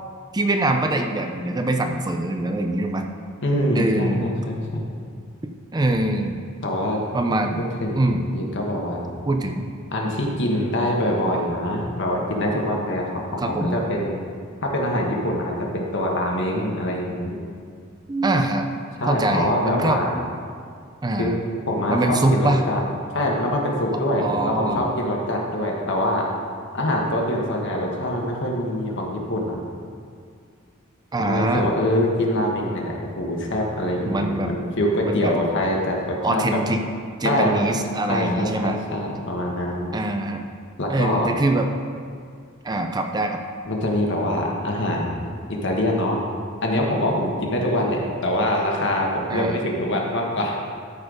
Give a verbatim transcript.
ที่เวียดนามก็จะอีกแบบเดี๋ยวจะไปสั่งเฝอหรืออะไรอย่างนี้ถูกไหมอืมเออใช่ใช่ใช่ใช่เออแต่ว่าประมาณพูดถึงอืมนี่ก็บอกว่าพูดถึงอันที่กินได้บ่อยๆนะแบบว่ากินได้ทุกวันเลยครับของผมครับผมจะเป็นถ้าเป็นอาหารญี่ปุ่นอาจจะเป็นตัวราเมงอะไรอย่างนี้อ่าฮะใช่เข้าใจเพราะว่ามันก็แบบว่าอ่าคือผมมามันเป็นชอบซุปป่ะกินรสจัดใช่แล้วมันเป็นซุปด้วยอ๋อแล้วผมชอบกินรสจัดด้วยแต่ว่าอาหารตัวอื่นส่วนใหญ่รสชาติมันไม่ค่อยมีของญี่ปุ่นอะอ่ผมรู้สึกว่าาเออกินราเมงเนี่ยโอ้โหแซ่บอะไรอย่างนี้มันแบบฟิลก๋วยเตี๋ยวมันแบบไทยแต่รสออชาติแบบเทนติกเจใช่แปนิสอะไรใช่อย่างนี้ใช่ไหมใช่ใช่ประมาณนั้นอ่าแล้วก็ เออแต่คือแบบอ่าครับได้ครับมันจะมีแบบว่าอาหารอิตาเลียนเนาะอันเนี้ยผมว่าผมกินได้ทุกวันเลยแต่ว่าราคาผมเลือกไม่ถึอ่างทุกวันมากกว่า